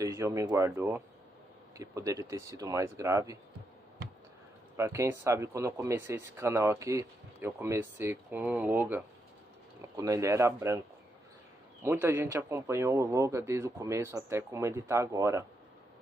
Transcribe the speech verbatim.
A região me guardou, que poderia ter sido mais grave. Pra quem sabe, quando eu comecei esse canal aqui, eu comecei com o Logan, quando ele era branco. Muita gente acompanhou o Logan desde o começo até como ele tá agora.